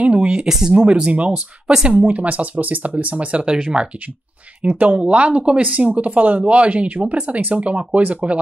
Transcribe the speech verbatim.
tendo esses números em mãos, vai ser muito mais fácil para você estabelecer uma estratégia de marketing. Então, lá no comecinho que eu tô falando, ó, oh, gente, vamos prestar atenção que é uma coisa correlacionada